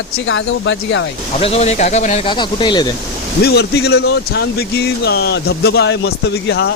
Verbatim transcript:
अच्छी कहा वो बच गया भाई. आपल्यासोबत एक काका पण आहे. काका कुठे गेले ते? मी वरती गेलेलो, छानपैकी धबधबा आहे मस्तपैकी. हा